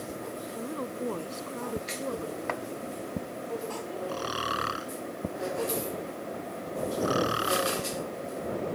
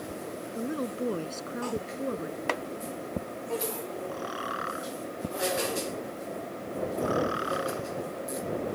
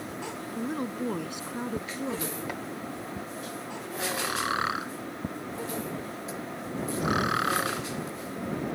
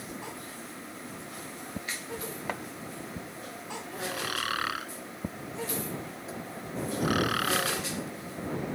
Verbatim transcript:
A little voice crowded toward him.